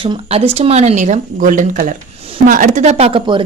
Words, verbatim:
அதிர்ஷ்டமான நிறம் golden colour. அடுத்ததா பார்க்க போறது